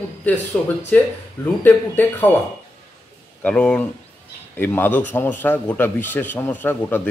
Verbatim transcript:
উদ্দেশ্য হচ্ছে লুটে পুটে খাওয়া। কারণ এই মাদক সমস্যা গোটা বিশ্বের সমস্যা, গোটা